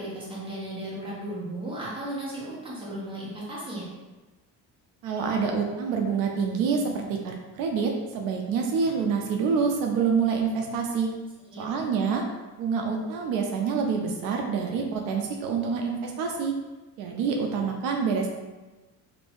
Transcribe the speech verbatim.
aktivitaskan dana darurat dulu atau lunasi utang sebelum mulai investasi ya? Kalau ada utang berbunga tinggi seperti kartu kredit, sebaiknya sih lunasi dulu sebelum mulai investasi. Sip. Soalnya, bunga utang biasanya lebih besar dari potensi keuntungan investasi. Jadi, utamakan beres